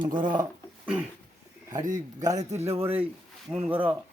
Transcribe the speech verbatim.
মন করো হাড়ি গাড়ি তুললে পরেই মন করো